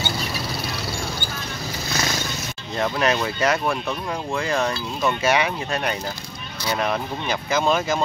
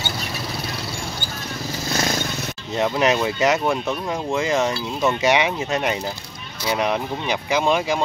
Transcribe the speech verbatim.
Dạ bữa nay quầy cá của anh Tuấn á, với uh, những con cá như thế này nè, ngày nào anh cũng nhập cá mới cá mới